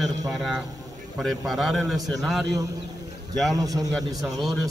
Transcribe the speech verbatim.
Para preparar el escenario, ya los organizadores